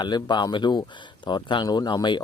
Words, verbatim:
หรือเปล่าไม่รู้ถอดข้างนู้นเอาไม่